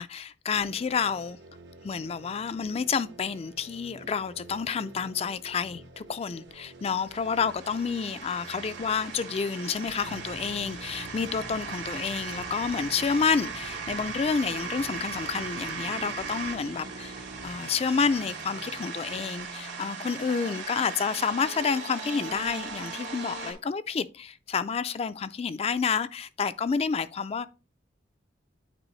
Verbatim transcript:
การที่เราเหมือนแบบว่ามันไม่จำเป็นที่เราจะต้องทำตามใจใครทุกคนเนาะเพราะว่าเราก็ต้องมีอ่าเขาเรียกว่าจุดยืนใช่ไหมคะของตัวเองมีตัวตนของตัวเองแล้วก็เหมือนเชื่อมั่นในบางเรื่องเนี่ยอย่างเรื่องสำคัญๆอย่างเงี้ยเราก็ต้องเหมือนแบบอ่าเชื่อมั่นในความคิดของตัวเองอ่าคนอื่นก็อาจจะสามารถแสดงความคิดเห็นได้อย่างที่คุณบอกเลยก็ไม่ผิดสามารถแสดงความคิดเห็นได้นะแต่ก็ไม่ได้หมายความว่า